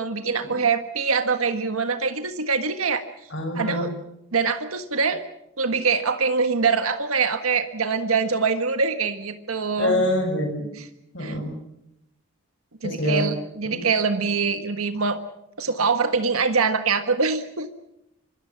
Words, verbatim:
Yang bikin aku happy atau kayak gimana, kayak gitu sih, Kak. Jadi kayak kadang Oh. dan aku tuh sebenarnya lebih kayak, oke ngehindar aku kayak, oke jangan jangan cobain dulu deh, kayak gitu. Ah, gitu. Mhm. Jadi Terus kayak jadi kayak lebih lebih me suka overthinking aja anaknya aku tuh.